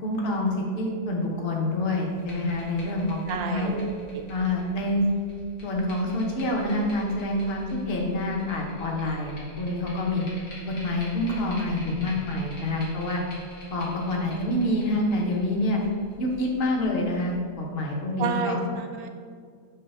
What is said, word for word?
คุ้มครองสิทธิส่วนบุคคลด้วยใช่ไหมคะในเรื่องของใช่การอ่าในส่วนของ โซเชียล นะคะการแสดงความคิดเห็นนะผ่านออนไลน์พวกนี้เขาก็มีกฎหมายคุ้มครองอะไรอยู่มากมายนะคะเพราะว่าก่อนเมื่อก่อนอาจจะไม่มีนะคะแต่เดี๋ยวนี้เนี่ยยุบยิบมากเลยนะคะกฎหมายพวกนี้ใช่เนาะใช่